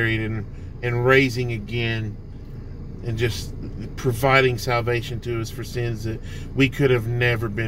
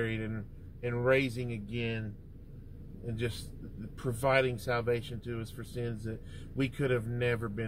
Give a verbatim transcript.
and, and raising again, and just providing salvation to us for sins that we could have never been